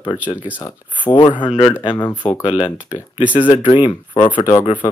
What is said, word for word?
Aperture के साथ four hundred M M focal length पे। This is a dream for photographer